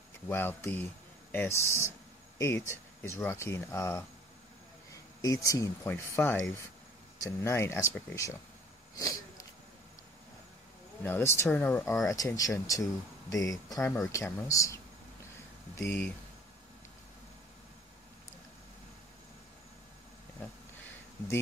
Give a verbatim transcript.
while the S eight is rocking a eighteen point five to nine aspect ratio. Now let's turn our, our attention to the primary cameras. The yeah, the